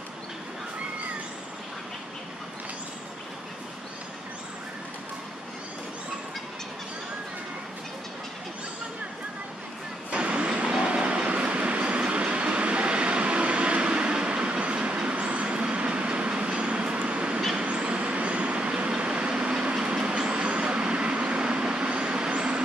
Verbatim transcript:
(no speech)